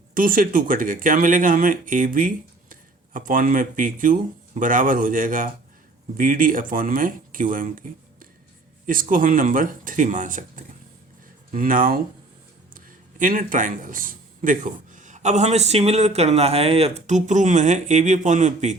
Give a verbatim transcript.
To से to cut गया, क्या मिलेगा हमें, ए बी अपॉन में पी क्यू बराबर हो जाएगा बी डी अपॉन में क्यू एम की। इसको हम नंबर थ्री मान सकते हैं। नाउ इन ट्राइंगल्स, देखो अब हमें सिमिलर करना है, या टू प्रूव में है ए बी अपॉन में पी